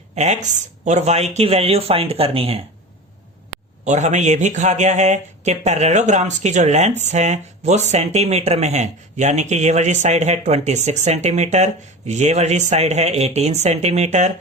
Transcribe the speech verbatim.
X और Y की value find करनी है। और हमें यह भी कहा गया है कि पैरेललोग्राम्स की जो लेंथ्स हैं वो सेंटीमीटर में है, यानी कि ये वाली साइड है छब्बीस सेंटीमीटर, ये वाली साइड है अठारह सेंटीमीटर